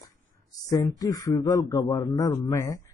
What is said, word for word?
centrifugal governor में